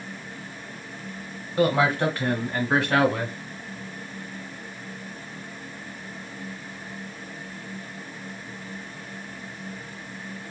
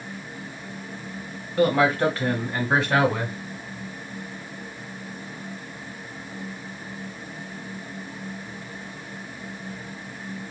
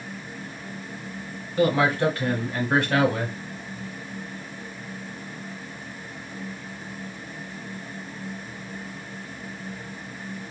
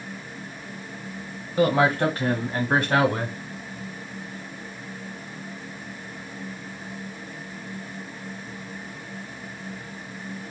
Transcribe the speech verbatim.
Philip marched up to him and burst out with,